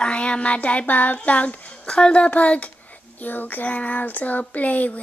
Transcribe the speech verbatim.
I am a type of dog called a pug. You can also play with